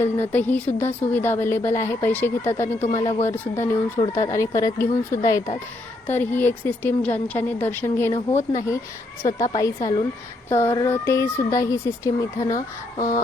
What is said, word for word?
तर ही सुद्धा सुविधा अवेलेबल आहे. पैसे घेतात आणि तुम्हाला वर सुद्धा नेऊन सोडतात आणि परत घेऊन सुद्धा येतात. तर ही एक सिस्टीम ज्यांच्याने दर्शन घेणं होत नाही स्वतः पायी चालून, तर ते सुद्धा ही सिस्टीम इथं